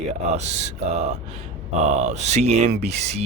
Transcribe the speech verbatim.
uh, uh, uh, C N B C